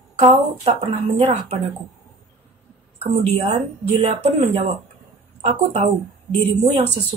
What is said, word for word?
Kau tak pernah menyerah padaku. Kemudian Julia pun menjawab, aku tahu dirimu yang sesungguhnya.